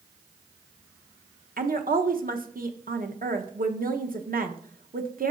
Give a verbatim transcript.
And there always must be on an earth where millions of men, with